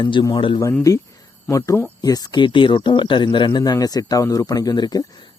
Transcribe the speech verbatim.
அஞ்சு மாடல் வண்டி மற்றும் எஸ்கேடி ரோட்டோவேட்டர் இந்த ரெண்டும் தாங்க செட்டாக வந்து விற்பனைக்கு வந்திருக்கு.